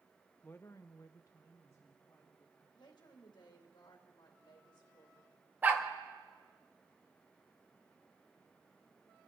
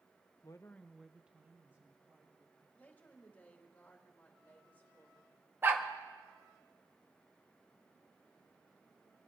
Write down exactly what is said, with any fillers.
Weathering weather time is incredible. Later in the day, the gardener might lay his floor.